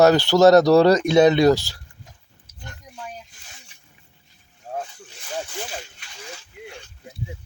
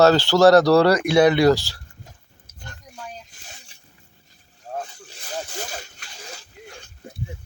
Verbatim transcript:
Abi sulara doğru ilerliyoruz.